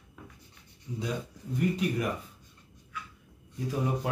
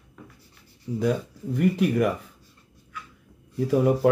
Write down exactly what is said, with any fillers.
the V T graph. ये तो हम लोग